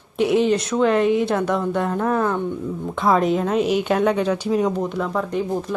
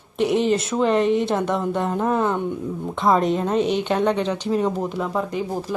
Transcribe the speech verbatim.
ਤੇ ਇਹ ਯਸ਼ੂ ਹੈ, ਇਹ ਜਾਂਦਾ ਹੁੰਦਾ ਹੈ ਨਾ ਖਾੜੇ, ਹੈ ਨਾ। ਇਹ ਕਹਿਣ ਲੱਗਾ ਚਾਚੀ ਮੇਰੀਆਂ ਬੋਤਲਾਂ ਭਰ ਦੇ, ਬੋਤਲਾਂ